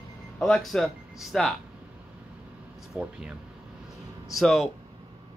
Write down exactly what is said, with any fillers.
Alexa, stop. It's four p m So